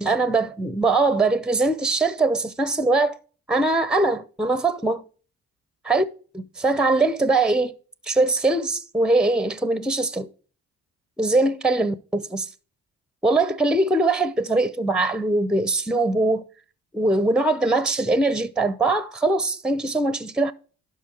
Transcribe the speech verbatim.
انا ب... ب... اه بريبريزنت الشركه، بس في نفس الوقت انا انا انا فاطمه. حلو. فتعلمت بقى ايه شويه سكيلز، وهي ايه الكوميونيكيشن سكيل، ازاي نتكلم مع الناس اصلا. والله تكلمي كل واحد بطريقته، بعقله، باسلوبه، و... ونقعد نماتش الانرجي بتاعت بعض. خلاص ثانك يو سو ماتش، انت كده